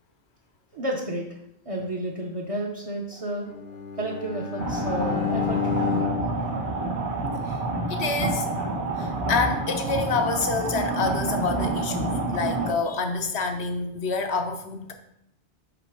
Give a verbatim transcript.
That's great. Every little bit helps. It's a collective efforts, uh, effort to do It is, and educating ourselves and others about the issues, like uh, understanding where our food